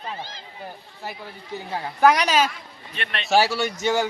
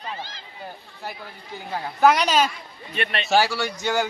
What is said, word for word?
सांगा psychology spelling सांगा सांगा ना येत नाही सायकोलॉजी